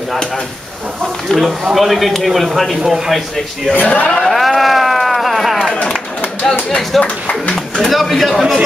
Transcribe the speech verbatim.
That, and we'll have, the only good thing, we'll have handy four pints next year. Ah! That's nice stuff.